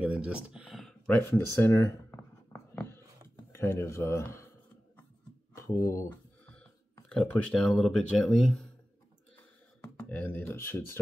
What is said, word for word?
And then just right from the center, kind of uh, pull, kind of push down a little bit gently, and it should start